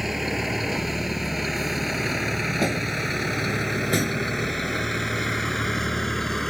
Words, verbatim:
(no speech)